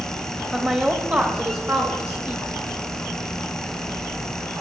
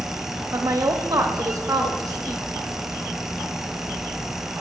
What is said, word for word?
But my own body is bound to speak.